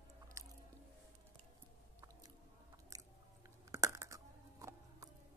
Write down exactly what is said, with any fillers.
(no speech)